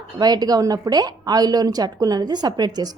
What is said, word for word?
వైట్గా ఉన్నప్పుడే ఆయిల్లో నుంచి అటుకులు అనేది సపరేట్ చేసుకోవాలి.